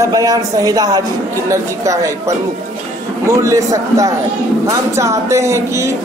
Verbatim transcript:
बयान शहीदा हाजी की नर्जी का है प्रमुख मोड़ ले सकता है। हम चाहते हैं कि